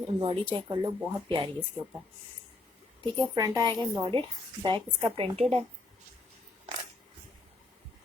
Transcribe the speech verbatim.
Embroidery check कर लो, बहुत प्यारी है इसके ऊपर। ठीक है, फ्रंट आएगा एम्ब्रॉयडर्ड, बैक इसका प्रिंटेड है।